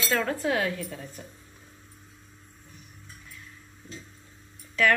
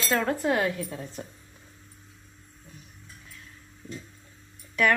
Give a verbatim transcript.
तेवढंच हे करायचं.